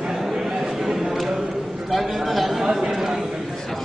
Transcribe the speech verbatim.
Start